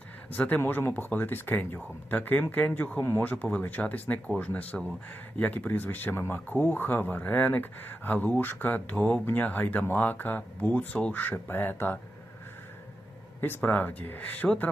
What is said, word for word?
Зате можемо похвалитись кендюхом. Таким кендюхом може повеличатись не кожне село, як і прізвищами Макуха, Вареник, Галушка, Довбня, Гайдамака, Буцол, Шепета. І справді, що